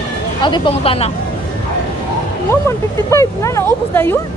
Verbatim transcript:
Ating pangutan na. No, one fifty-five na. Naubos na yun.